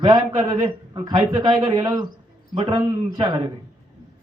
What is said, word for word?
व्यायाम करता ते, खायचं काय कर गेलं बटरन शाकाहारी.